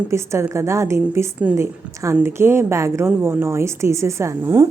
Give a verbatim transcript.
వినిపిస్తుంది కదా, అది వినిపిస్తుంది. అందుకే బ్యాక్గ్రౌండ్ నాయిస్ తీసేసాను.